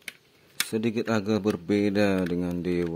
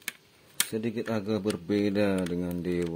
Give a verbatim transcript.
sedikit agak berbeda dengan Dewa.